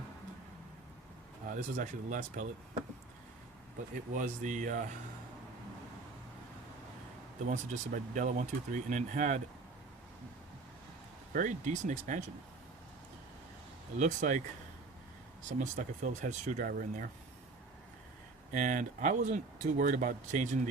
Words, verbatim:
Uh, this was actually the last pellet, but it was the uh, the one suggested by Della one two three, and it had very decent expansion. It looks like someone stuck a Phillips head screwdriver in there, and I wasn't too worried about changing the